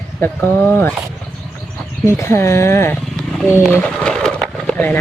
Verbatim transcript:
แล้วก็นี่ค่ะมีอะไรนะ